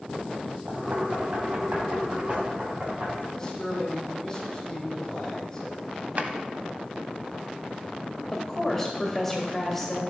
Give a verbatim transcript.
Of course, Professor Kraft said.